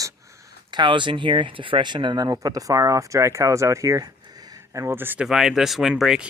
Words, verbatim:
cows in here to freshen, and then we'll put the far off dry cows out here, and we'll just divide this windbreak